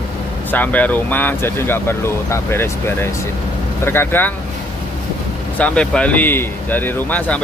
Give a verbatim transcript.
sampai rumah, jadi nggak perlu tak beres-beresin. Terkadang sampai Bali, dari rumah sampai